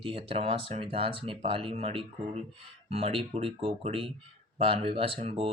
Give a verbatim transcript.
तिहत्तरवां संविधान से नेपाली मणिपुरी मणिपुरी कोंकणी बानवेवां से